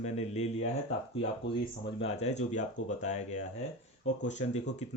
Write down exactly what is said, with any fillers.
मैंने ले लिया है ताकि आपको ये समझ में आ जाए जो भी आपको बताया गया है। और क्वेश्चन देखो कितना